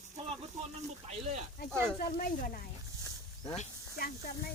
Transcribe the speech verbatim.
เพราะว่าเขาทนมันบ่ไปเลยอ่ะจางจนไม่หัวไหนจางจนไม่